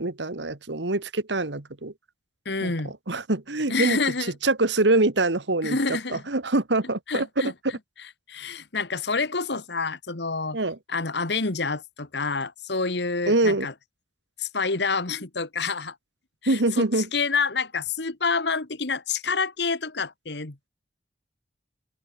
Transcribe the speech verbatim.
みたいなやつを思いつきたいんだけど、うん、なんか荷物ちっちゃくするみたいな方に行っちゃったなんかそれこそさ、その、うん、あのアベンジャーズとかそういうなんか、うん、スパイダーマンとかそっち系ななんかスーパーマン的な力系とかって